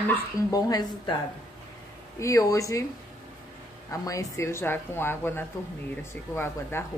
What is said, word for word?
um bom resultado. E hoje amanheceu já com água na torneira, chegou água da rua.